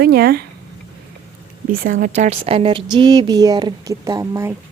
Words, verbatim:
Tentunya bisa nge-charge energi biar kita main